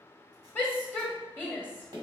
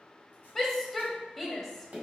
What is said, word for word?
Mister Venus.